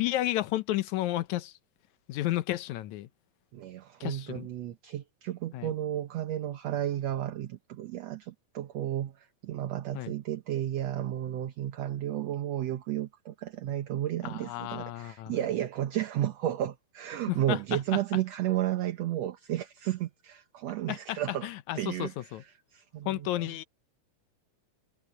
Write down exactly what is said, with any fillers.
売り上げが本当にそのままキャッシュ、自分のキャッシュなんで、ね、本当キャッシュ、に結局こはい、のお金の払いが悪いと、いや、ちょっとこう、今バタはい。ついてて、いや、もう納品完了後もうよくよくとかじゃないと無理なんですとかで、いあやいや、こっちはもう、もう月末に金もらわないともう生活困るんですけどっあ、そうそうていう、そうそう。そんな、本当に